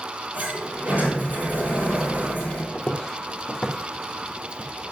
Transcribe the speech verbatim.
(no speech)